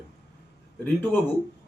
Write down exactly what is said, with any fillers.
Rintu Babu